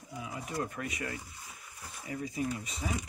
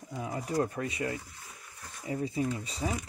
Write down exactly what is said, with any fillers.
Uh, I do appreciate everything you've sent.